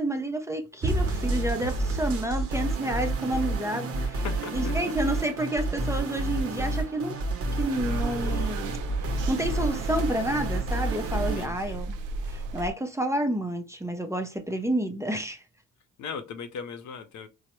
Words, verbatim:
mais linda. Eu falei, que meu filho, geladeira funcionando, quinhentos reais economizados. E, gente, eu não sei porque as pessoas hoje em dia acham que não, que não, não tem solução pra nada, sabe? Eu falo, ah, eu, não é que eu sou alarmante, mas eu gosto de ser prevenida. Não, eu também tenho a mesma, tenho,